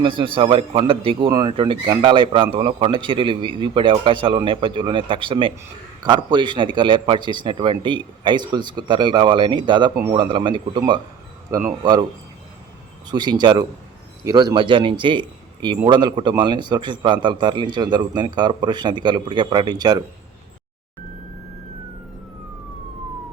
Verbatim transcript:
వారి కొండ దిగువన ఉన్నటువంటి గండాలయ ప్రాంతంలో కొండ చర్యలు విడిపడే అవకాశాలు ఉన్న నేపథ్యంలోనే తక్షణమే కార్పొరేషన్ అధికారులు ఏర్పాటు చేసినటువంటి హై స్కూల్స్కు తరలి రావాలని దాదాపు మూడు వందల మంది కుటుంబాలను వారు సూచించారు. ఈరోజు మధ్యాహ్నం నుంచి ఈ మూడు వందల కుటుంబాలని సురక్షిత ప్రాంతాలకు తరలించడం జరుగుతుందని కార్పొరేషన్ అధికారులు ఇప్పటికే ప్రకటించారు.